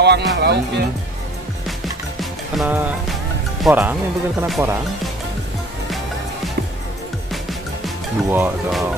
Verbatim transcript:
bawang lah lauknya. Kena korang, yang bukan kena korang. Dua dong.